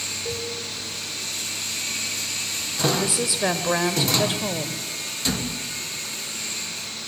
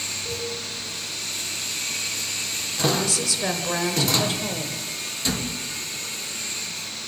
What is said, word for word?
Missus Van Brandt at home.